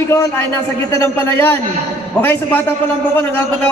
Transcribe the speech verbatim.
Ay nasa gitna ng palayan. Okay, sa bata pa lang po ko, nagkakatawa.